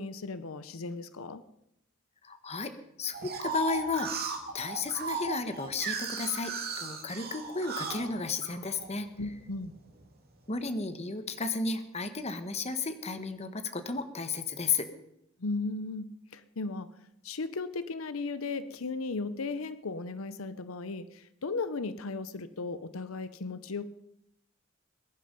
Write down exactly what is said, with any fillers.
すれば自然ですか？はい、そういった場合は、大切な日があれば教えてくださいと軽く声をかけるのが自然ですね。うんうん。無理に理由を聞かずに相手が話しやすいタイミングを待つことも大切です。うーん。では、宗教的な理由で急に予定変更をお願いされた場合、どんなふうに対応するとお互い気持ちよ